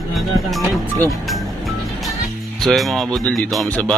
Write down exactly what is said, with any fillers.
Let's go. So yung mga budol, dito kami sa bahay.